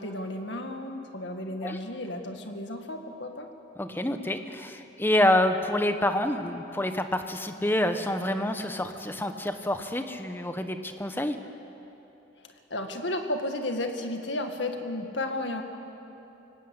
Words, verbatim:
Dans les mains, faut regarder l'énergie et l'attention des enfants, pourquoi pas? OK, noté. Et heu, pour les parents, pour les faire participer, heu, sans vraiment se sortir sentir forcés, tu aurais des petits conseils? Alors tu peux leur proposer des activités en fait où parents et